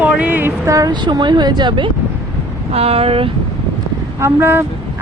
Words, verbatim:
পরে ইফতার সময় হয়ে যাবে। আর আমরা